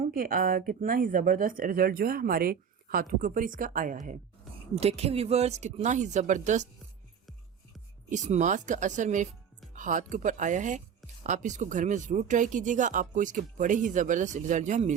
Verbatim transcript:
कि कितना ही ज़बरदस्त रिजल्ट जो है हमारे हाथों के ऊपर इसका आया है। देखें व्यूअर्स, कितना ही ज़बरदस्त इस मास्क का असर मेरे हाथ के ऊपर आया है। आप इसको घर में ज़रूर ट्राई कीजिएगा, आपको इसके बड़े ही ज़बरदस्त रिजल्ट जो है मिल